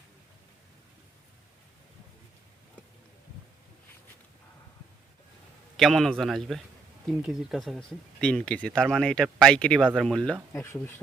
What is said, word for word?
কেমন ওজন আসবে? তিন কেজির কাছাকাছি। তিন কেজি, তার মানে এটা পাইকারি বাজার মূল্য একশো বিশ টাকা।